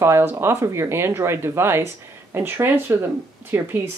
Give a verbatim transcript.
files off of your Android device and transfer them to your P C.